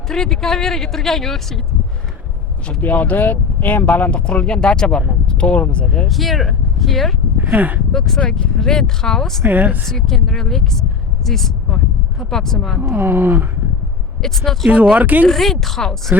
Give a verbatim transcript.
три D kameraga turganga o'xshaydi. Bu yoqda eng balandda qurilgan dacha bor mana. To'g'rimizda. Here, here looks like rent house. Yeah. You can relax this one. Top up some. Uh, it's not it's working. Rent house.